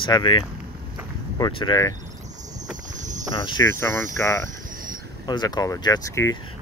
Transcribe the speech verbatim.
heavy for today. Uh, shoot, someone's got, what is it called, a jet ski